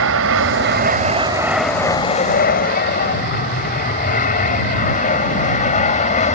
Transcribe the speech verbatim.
(no speech)